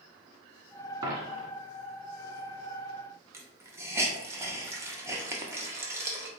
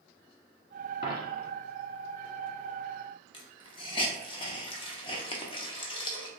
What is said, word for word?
(no speech)